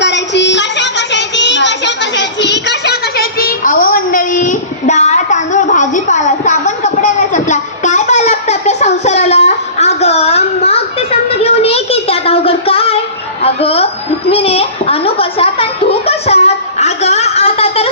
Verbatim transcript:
करायची कशा कशाची कशा कशाची कशा कशाची अहो मंडळी, डाळ तांदूळ भाजीपाला साबण कपड्याला चपला काय काय लागतं आपल्या संसाराला? अगं मग ते समजा घेऊन ये की त्यात अवघड काय? अगं रुक्मिणी, अनु कशात आणि तू कशात? अगं आता तर